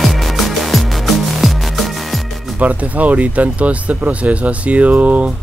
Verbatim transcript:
Mi parte favorita en todo este proceso ha sido